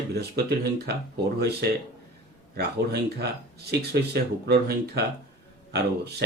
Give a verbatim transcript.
বৃহস্পতিৰ সংখ্যা ফ'ৰ হৈছে, ৰাহুৰ সংখ্যা ছিক্স হৈছে, শুক্ৰৰ সংখ্যা আৰু